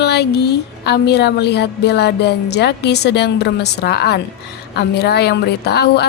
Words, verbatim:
Lagi, Amira melihat Bella dan Jaki sedang bermesraan. Amira yang beritahu